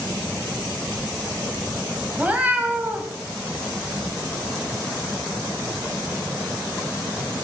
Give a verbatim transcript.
(no speech)